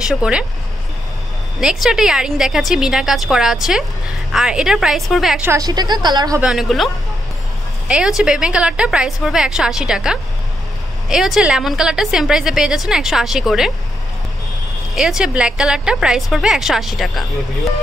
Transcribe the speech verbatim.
করে। নেক্সট একটা ইয়ারিং দেখাচ্ছি, বিনা কাজ করা আছে, আর এটার প্রাইস পড়বে একশো আশি টাকা। কালার হবে অনেকগুলো। এই হচ্ছে বেবি কালারটা, প্রাইস পড়বে একশো আশি টাকা। এই হচ্ছে লেমন কালারটা, সেম প্রাইসে পেয়ে যাচ্ছেন একশো আশি করে। এই হচ্ছে ব্ল্যাক কালারটা, প্রাইস পড়বে একশো আশি টাকা।